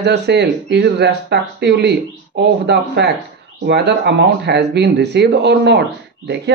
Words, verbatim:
the sale irrespectively of the fact whether amount has been received or not। देखिए